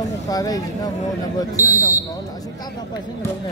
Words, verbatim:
Carriage na mo number three na ulo. Asyik tak apa sih